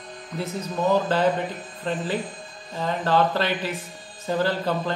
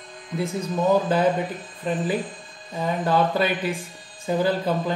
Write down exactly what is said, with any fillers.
This is more diabetic friendly and arthritis, several complaints